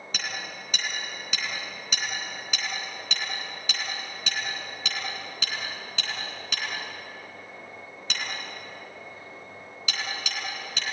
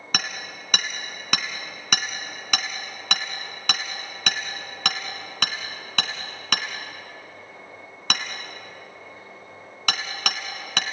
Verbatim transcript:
(no speech)